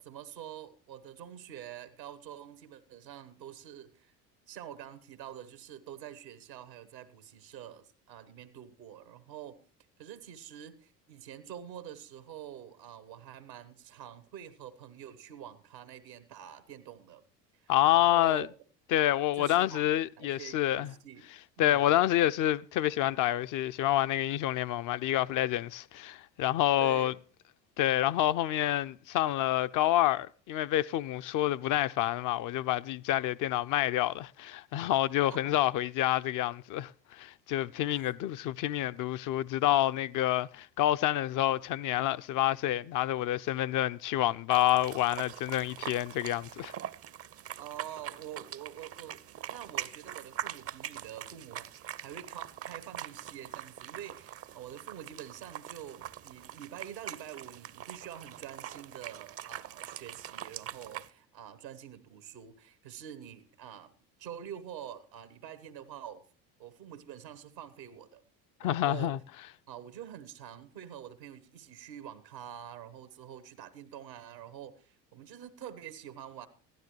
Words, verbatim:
怎么说，我的中学、高中基本上都是像我刚刚提到的，就是都在学校还有在补习社啊、里面度过。然后，可是其实以前周末的时候啊、我还蛮常会和朋友去网咖那边打电动的。然啊，后对，我我当就是玩时也一些游是，戏，对，我当时也是特别喜欢打游戏，喜欢玩那个英雄联盟嘛，League of Legends。然后，对，对，然后后面上了高二，因为被父母说的不耐烦了嘛，我就把自己家里的电脑卖掉了，然后就很少回家这个样子，就拼命的读书，拼命的读书，直到那个高三的时候成年了，十八岁，拿着我的身份证去网吧玩了整整一天这个样子。哦，我我我我，那我觉得我的父母比你的父母还会开开放一些这样子，因为呃我的父母基本上就你礼拜一到礼拜五，你必须要很专心的啊、学习，然后啊、专心的读书。可是你啊、周六或啊、礼拜天的话，我我父母基本上是放飞我的，然后啊、我就很常会和我的朋友一起去网咖，然后之后去打电动啊，然后我们就是特别喜欢玩。